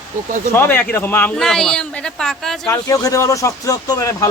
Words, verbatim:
সব একই রকম আমগুলো না এটা পাকা আছে কালকেও খেতে পারবো শক্ত শক্ত মানে ভালো